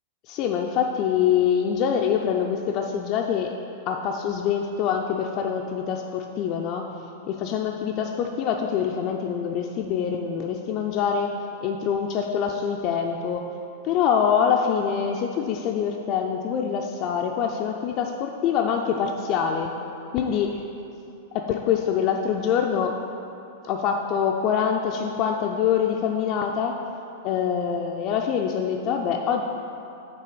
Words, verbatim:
Sì, ma infatti in genere io prendo queste passeggiate a passo svelto anche per fare un'attività sportiva, no? E facendo attività sportiva tu teoricamente non dovresti bere, non dovresti mangiare entro un certo lasso di tempo, però alla fine se tu ti stai divertendo, ti vuoi rilassare, può essere un'attività sportiva ma anche parziale. Quindi è per questo che l'altro giorno ho fatto quaranta cinquanta, due ore di camminata eh, e alla fine mi sono detta, vabbè, oggi